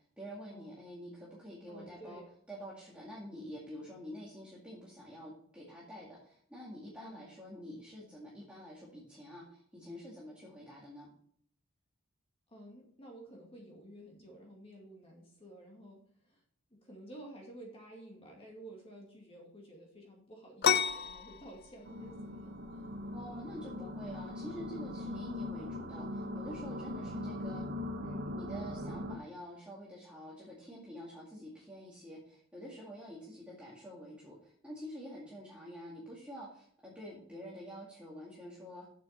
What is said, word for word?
别人问你，哎，你可不可以给我嗯，带包对。带包吃的？那你也比如说你内心是并不想要给他带的，那你一般来说你是怎么一般来说以前啊，以前是怎么去回答的呢？嗯，那我可能会犹豫很久，然后面露难色，然后可能最后还是会答应吧。但如果说要拒绝，我会觉得非常不好意思，然后会道歉或者是怎么样。哦，那就不会啊。其实这个是你以你为主的，有的时候真的是这个，嗯，你的想法要稍微的朝这个天平要朝自己偏一些，有的时候要以自己的感受为主，那其实也很正常呀。你不需要呃对别人的要求完全说